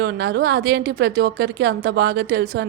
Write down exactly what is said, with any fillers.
ఉన్నారు. అదేంటి ప్రతి ఒక్కరికి అంత బాగా తెలుసు అని